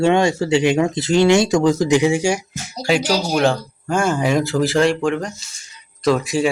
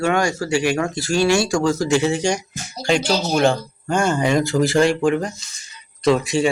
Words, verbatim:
একটু দেখে, এখানে কিছুই নেই, তবু একটু দেখে দেখে খালি চোখ বুলাও। হ্যাঁ, এখন ছবি ছড়াই পড়বে তো, ঠিক আছে।